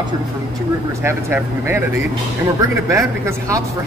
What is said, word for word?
From Two Rivers Habitat for Humanity, and we're bringing it back because Hops for